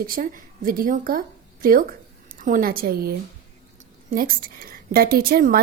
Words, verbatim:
शिक्षण विधियों का प्रयोग होना चाहिए। Next, the teacher